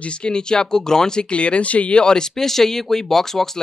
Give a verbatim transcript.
जिसके नीचे आपको ग्राउंड से क्लियरेंस चाहिए और स्पेस चाहिए, कोई बॉक्स वॉक्स